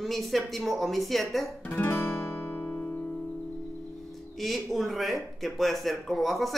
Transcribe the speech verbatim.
mi séptimo o mi siete, y un re, que puede ser como bajo